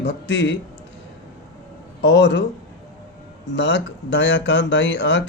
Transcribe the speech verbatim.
भक्ति और नाक, दायां कान, दाईं आँख,